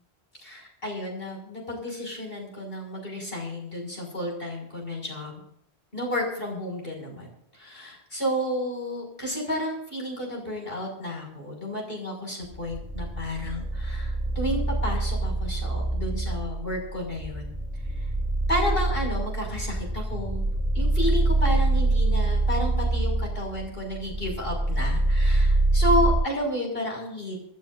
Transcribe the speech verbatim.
Ayun na napagdesisyonan ko ng mag-resign dun sa full-time ko na job, na work from home din naman. So, kasi parang feeling ko na burnout na ako. Dumating ako sa point na parang tuwing papasok ako sa dun sa work ko na yun, para bang ano, magkakasakit ako. Yung feeling ko parang hindi na, parang pati yung katawan ko nagi-give up na. So, alam mo yun, parang ang hi